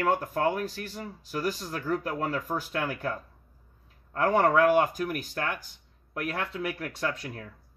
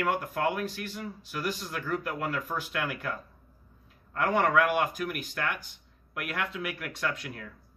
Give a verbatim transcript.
came out the following season. So this is the group that won their first Stanley Cup. I don't want to rattle off too many stats, but you have to make an exception here.